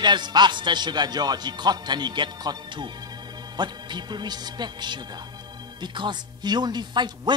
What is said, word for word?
as fast as Sugar George. He caught and he get caught too. But people respect Sugar because he only fight when